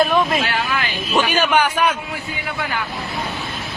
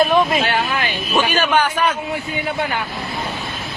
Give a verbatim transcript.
Lobby. Buti na basag. Kung sila ba na?